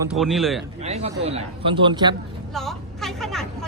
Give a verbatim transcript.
คอนโทรลนี่เลยอ่ะไอ้คอนโทรลอะไรคอนโทรลแคปเหรอใครขนาด